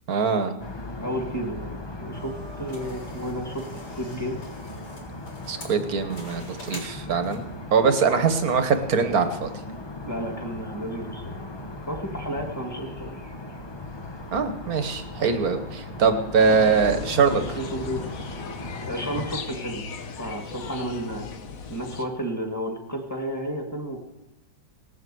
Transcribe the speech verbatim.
اه. اول سيزون. شفت اسمه إيه ده، شفت سكويد جيم. سكويد جيم لطيف فعلا، هو بس انا حاسس انه واخد ترند على الفاضي. لا لا، كان لذيذ. هو ست حلقات فمش لسه. اه ماشي، حلو قوي. طب آه شارلوك. ان شاء الله قصة حلو. فبصراحة انا من الناس، وقت اللي لو القصة هي هي فيلم